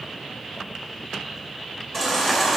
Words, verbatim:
(no speech)